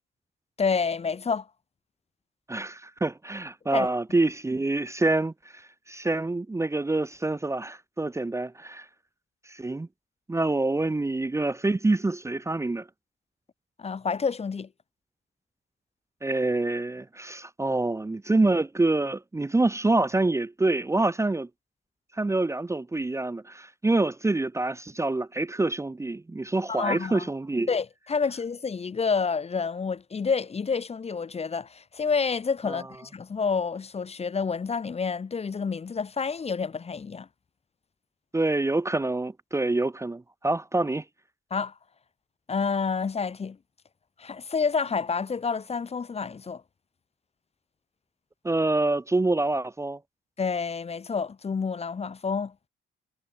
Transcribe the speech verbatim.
对，没错。那你啊，第一题先先那个热身是吧？这么简单。行，那我问你一个，飞机是谁发明的？呃，怀特兄弟。诶，哦，你这么个，你这么说好像也对，我好像有看到有两种不一样的，因为我这里的答案是叫莱特兄弟，你说怀特兄弟，对，他们其实是一个人物，一对一对兄弟。我觉得是因为这可能跟啊，小时候所学的文章里面对于这个名字的翻译有点不太一样。对，有可能，对，有可能。好，到你。好，嗯、下一题，海世界上海拔最高的山峰是哪一座？呃，珠穆朗玛峰。对，没错，珠穆朗玛峰。